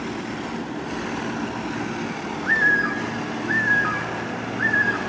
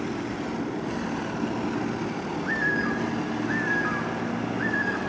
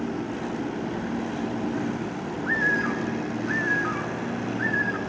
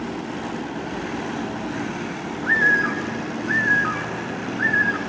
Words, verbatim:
(no speech)